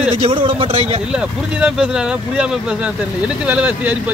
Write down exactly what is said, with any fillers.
கூட விட மாட்டாங்க. இல்ல புரிஞ்சுதான் பேசுறாங்க, புரியாம பேசுறாங்க தெரியல. எனக்கு விலைவாசி ஏறி